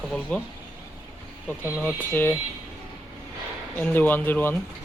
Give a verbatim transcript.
বলবো। প্রথমে হচ্ছে N D one zero one